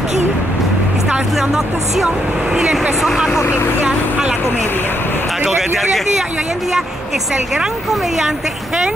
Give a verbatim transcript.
aquí estaba estudiando actuación y le empezó a coquetear a la comedia. A coquetear. Y hoy en día, y hoy en día es el gran comediante,